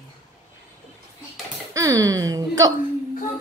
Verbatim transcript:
嗯，够。